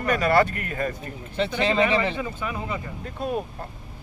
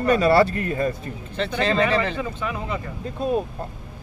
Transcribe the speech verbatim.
में नाराजगी है इस चीज़। छह महीने में नुकसान होगा क्या? देखो